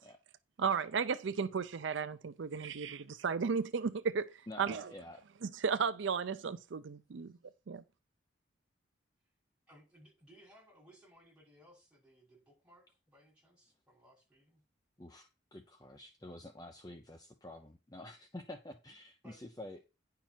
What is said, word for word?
Yeah. All right. I guess we can push ahead. I don't think we're going to be able to decide anything here. No, I'm no, yeah. I'll be honest. I'm still confused. But yeah. Um, do you have a wisdom or anybody else the the bookmark by any chance from last reading? Oof, good question. It wasn't last week. That's the problem. No. Let me see if I.